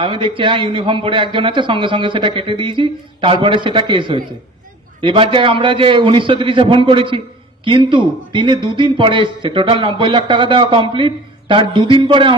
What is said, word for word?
আমি দেখছি হ্যাঁ ইউনিফর্ম পরে একজন আছে, সঙ্গে সঙ্গে সেটা কেটে দিয়েছি, তারপরে সেটা কেস হয়েছে। এবার যে আমরা যে উনিশশো তিরিশে ফোন করেছি, কিন্তু তিনি দুদিন পরে এসছে, টোটাল নব্বই লাখ টাকা দেওয়া কমপ্লিট, তার দুদিন পরে